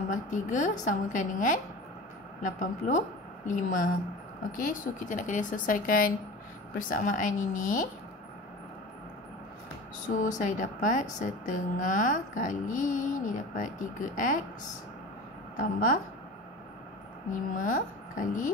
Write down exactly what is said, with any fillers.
Tambah tiga samakan dengan lapan puluh lima. Okey, so kita nak kena selesaikan persamaan ini. So, saya dapat setengah kali ni dapat tiga x tambah lima kali